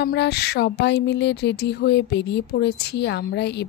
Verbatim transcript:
আমরা সবাই মিলে রেডি হয়ে বেরিয়ে পড়েছি। আমরা